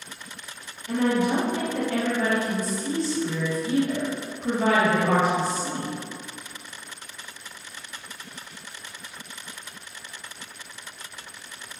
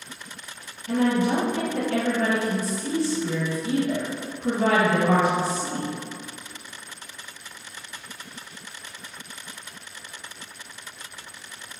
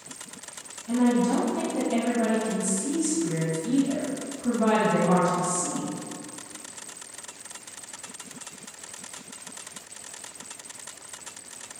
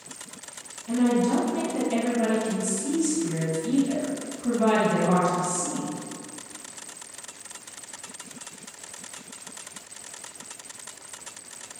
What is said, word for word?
And I don't think that everybody can see spirit either, provided they aren't asleep.